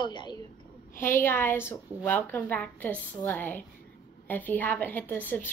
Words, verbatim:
Oh yeah, you can go. Hey guys, welcome back to Slay. If you haven't hit the subscribe